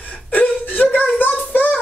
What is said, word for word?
You guys, not fair!